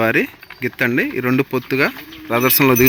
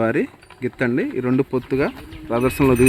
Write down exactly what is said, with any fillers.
వారి గిత్తండి ఈ రెండు పొత్తుగా ప్రదర్శనలో